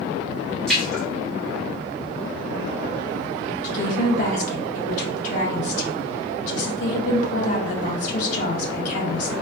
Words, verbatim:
She gave him a basket in which were the dragon's teeth, just as they had been pulled out of the monster's jaws by chemists.